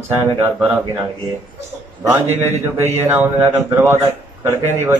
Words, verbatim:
छह में घर भरा की ना ये भांजी मेरी जो गई है ना उन्होंने दरवाजा खड़के नहीं